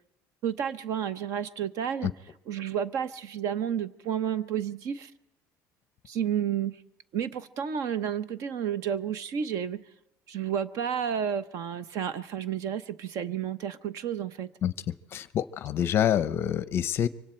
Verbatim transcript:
total, tu vois? Un virage total Mmh. où je vois pas suffisamment de points positifs qui m mais pourtant, heu, d'un autre côté, dans le job où je suis, j'ai je vois pas, heu, enfin, c'est un enfin, je me dirais, c'est plus alimentaire qu'autre chose, en fait. OK. Bon, alors déjà, heu, essaie